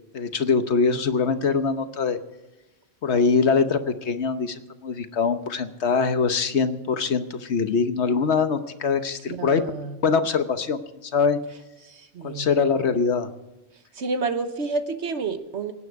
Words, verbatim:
derechos de autoría, eso seguramente era una nota de, por ahí la letra pequeña donde dice fue modificado un porcentaje o es cien por ciento fideligno, alguna notica debe existir por ahí, buena observación, quién sabe cuál será la realidad. Sin embargo, fíjate que a mí, un,